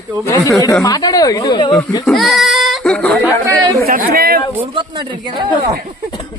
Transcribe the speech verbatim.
మాట్లాడే